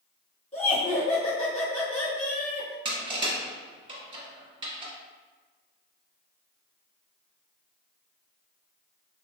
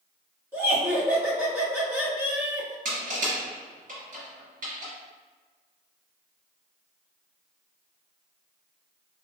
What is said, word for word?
(no speech)